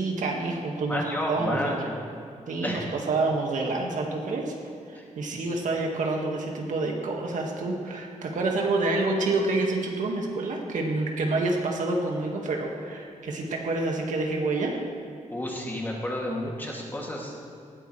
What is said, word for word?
Sí, canijo, pues nos Valió pasábamos de, madre. sí, nos pasábamos de lanza, ¿tú crees? Y sí, me estaba yo acordando de ese tipo de cosas, tú. ¿Te acuerdas algo de algo chido que hayas hecho tú en la escuela? Que, que no hayas pasado conmigo, pero que sí te acuerdas así que deje huella. Uh, sí, me acuerdo de muchas cosas.